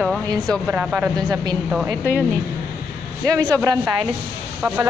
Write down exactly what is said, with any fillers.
Ito, yung sobra para dun sa pinto. Ito yun eh. Di ba may sobrang tiles? Papala